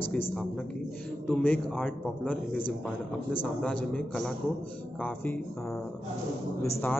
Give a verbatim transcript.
की स्थापना की to make art popular in his empire. अपने साम्राज्य में कला को काफ़ी विस्तार